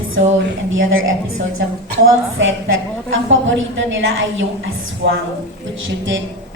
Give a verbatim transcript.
episode and the other episodes have all said that ang paborito nila ay yung aswang, which you did